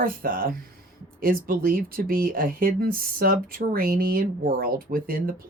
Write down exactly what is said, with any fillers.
Martha is believed to be a hidden subterranean world within the